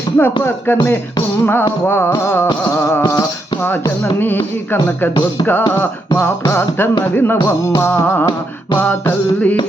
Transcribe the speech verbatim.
నా పక్కనే ఉన్నావా మా జననీ కనక దుర్గా మా ప్రార్థన వినవమ్మా మా తల్లి